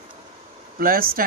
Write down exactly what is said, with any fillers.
plus